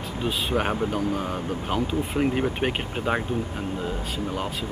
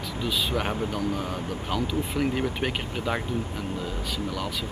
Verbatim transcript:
Dus we hebben dan uh, de brandoefening die we twee keer per dag doen en de simulatie